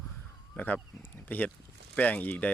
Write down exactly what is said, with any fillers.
นะครับไปเฮ็ดแป้งอีกได้